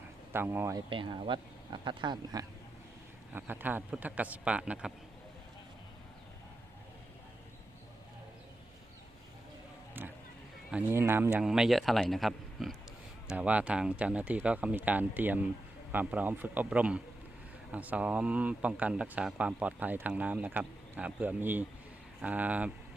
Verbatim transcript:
เต่างอยไปหาวัดพระธาตุฮะพระธาตุพุทธกัสสปะนะครับอันนี้น้ำยังไม่เยอะเท่าไหร่นะครับแต่ว่าทางเจ้าหน้าที่ก็มีการเตรียมความพร้อมฝึกอบรมซ้อมป้องกันรักษาความปลอดภัยทางน้ำนะครับเพื่อมี